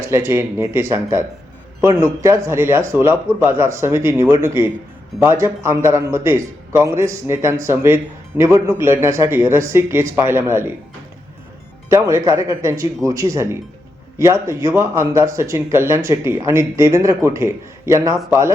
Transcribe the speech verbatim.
असल्याचे नेते सांगतात. पण नुकत्याच झालेल्या सोलापूर बाजार समिती निवडणुकीत भाजप आमदारांमध्येच काँग्रेस नेत्यांसमवेत निवडणूक लढण्यासाठी रस्सीखेच पाहायला मिळाली. त्यामुळे कार्यकर्त्यांची गोची झाली. यात युवा आमदार सचिन कल्याण शेट्टी आणि देवेंद्र कोठे यांना पालक